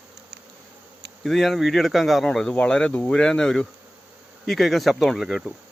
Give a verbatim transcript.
ഇത് ഞാൻ വീഡിയോ എടുക്കാൻ കാരണമുണ്ടോ, ഇത് വളരെ ദൂരെ തന്നെ ഒരു ഈ കേൾക്കുന്ന ശബ്ദമുണ്ടല്ലോ കേട്ടു.